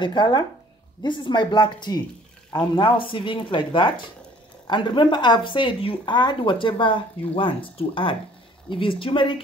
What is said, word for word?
The color, this is my black tea. I'm now sieving it like that. And remember, I've said you add whatever you want to add. If it's turmeric,